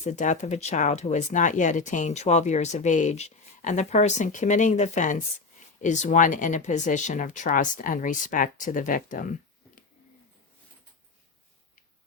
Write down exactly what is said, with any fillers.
the death of a child who has not yet attained twelve years of age, and the person committing the offense is one in a position of trust and respect to the victim.